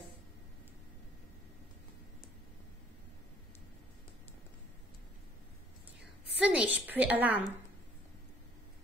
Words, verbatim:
Finish pre-alarm.